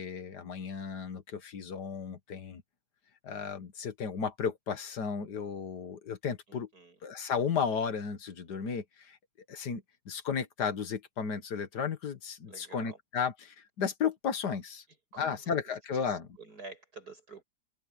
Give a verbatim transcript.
amanhã, no que eu fiz ontem, hã, se eu tenho alguma preocupação, eu eu tento por Uhum. essa uma hora antes de dormir, assim, desconectar dos equipamentos eletrônicos e des Legal. desconectar das preocupações. E Ah, como sabe que aque você se aquilo lá desconecta das